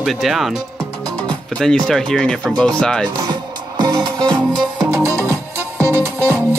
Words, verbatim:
bit down, but then you start hearing it from both sides.